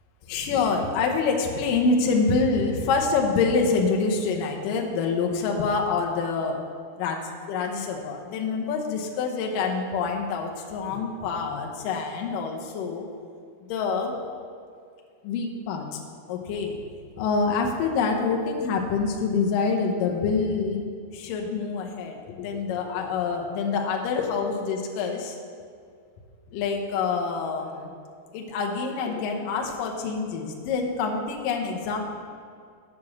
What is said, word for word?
Sure, I will explain. It's simple. First, a bill is introduced in either the Lok Sabha or the Raj- Rajya Sabha. Then members discuss it and point out strong parts and also the weak parts. Okay. Uh, after that, voting happens to decide if the bill should move ahead. Then the uh, uh, then the other house discuss like um, it again and can ask for changes. Then committee can exam